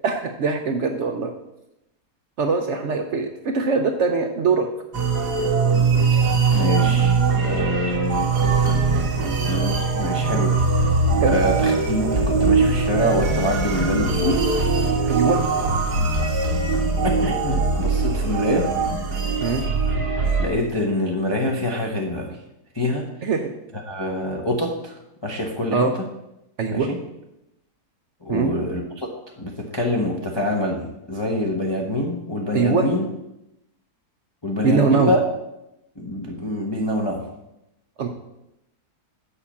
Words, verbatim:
ضحك بجد والله. خلاص إحنا في في تخيلات تانية، دورك. ماشي. ماشي حلو. آآ تخيل إن أنت كنت ماشي في الشارع وأنت معدي من قدام السوق. أيوه. بصيت في المراية إمم. لقيت إن المراية فيها حاجة غريبة أوي، فيها آآ قطط ماشية في كل حتة. آه. ماشي؟ أيوه. إمم. والقطط بتتكلم وبتتعامل زي البني آدمين، والبني أيوه. آدمين والبني آدمين بينونوا. بقى ب بينونوا. آه.